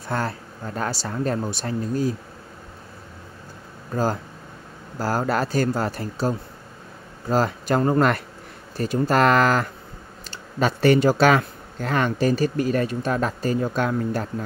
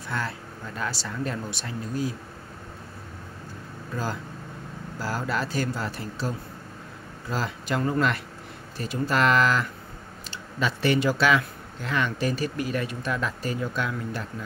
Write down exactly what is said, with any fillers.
khai và đã sáng đèn màu xanh đứng im. Rồi, báo đã thêm vào thành công. Rồi, trong lúc này thì chúng ta đặt tên cho cam. Cái hàng tên thiết bị đây chúng ta đặt tên cho cam, mình đặt là